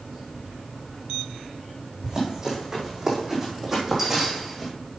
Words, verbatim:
(no speech)